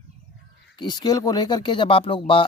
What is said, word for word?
scale को लेकर के जब आप लोग